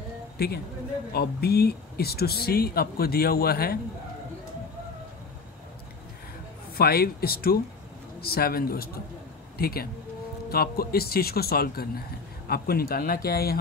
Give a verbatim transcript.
ठीक है। और बी इज टू सी आपको दिया हुआ है फाइव इज टू सेवन दोस्तों, ठीक है। तो आपको इस चीज़ को सॉल्व करना है, आपको निकालना क्या है यहाँ